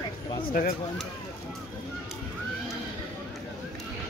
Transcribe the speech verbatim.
পাঁচ টাকা কম।